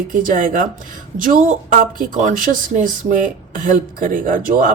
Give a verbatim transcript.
लेके जाएगा, जो आपकी कॉन्शियसनेस में हेल्प करेगा, जो